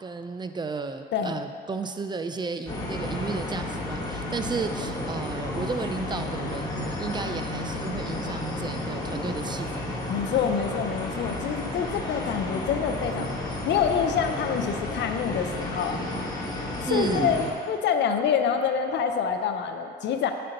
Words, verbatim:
跟那个呃公司的一些营那个营运的价值观，但是呃，我认为领导的人应该也还是会影响整个团队的气氛。没错，没错，没错，其实这这个感觉真的非常。你有印象他们其实开幕的时候，是不是会站两列，然后在那边拍手来干嘛的？击掌。